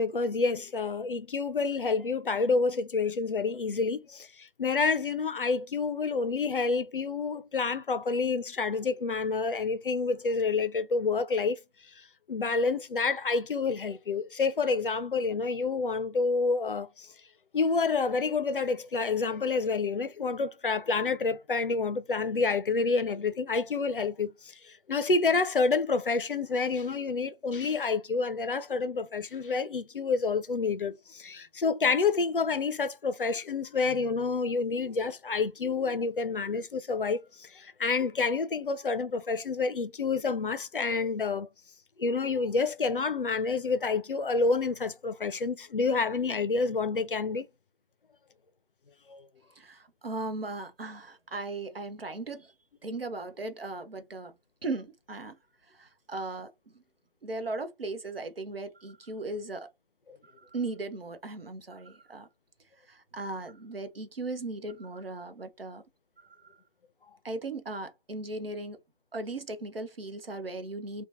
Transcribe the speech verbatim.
because yes, uh, E Q will help you tide over situations very easily, whereas you know I Q will only help you plan properly in strategic manner. Anything which is related to work life balance, that I Q will help you. Say for example, you know you want to uh, you were uh, very good with that expla example as well. You know if you want to tra- plan a trip and you want to plan the itinerary and everything, I Q will help you. Now, see, there are certain professions where you know you need only I Q, and there are certain professions where E Q is also needed. So, can you think of any such professions where you know you need just I Q and you can manage to survive? And can you think of certain professions where E Q is a must and uh, you know you just cannot manage with I Q alone in such professions? Do you have any ideas what they can be? Um, uh, I I am trying to think about it, uh, but uh, uh, uh, there are a lot of places I think where E Q is uh, needed more. I'm I'm sorry, uh, uh, where E Q is needed more, uh, but uh, I think uh, engineering or these technical fields are where you need